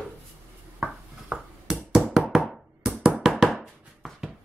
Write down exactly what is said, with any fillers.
(no speech)